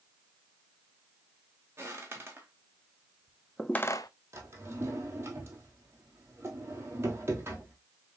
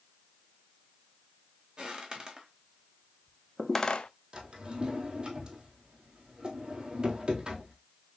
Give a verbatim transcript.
(no speech)